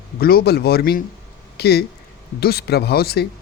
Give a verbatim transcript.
global warming के दुष्प्रभाव से